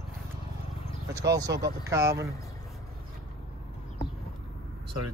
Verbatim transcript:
It's also got the Karmann, sorry,